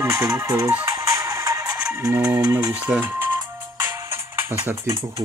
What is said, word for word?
como tengo juegos, no me gusta pasar tiempo jugando.